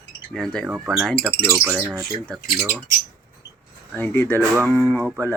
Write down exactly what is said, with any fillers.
Meron tayong O P A nine, tatlo O P A nine natin, tatlo. Ay hindi, dalawang O P A lang.